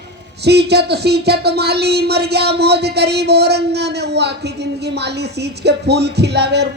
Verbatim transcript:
सींचत सींचत माली मर गया मौज करीब औरंगा ने। वो आखी जिंदगी माली सींच के फूल खिलावे।